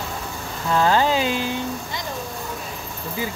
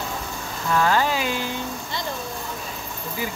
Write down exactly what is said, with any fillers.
Hai. Halo.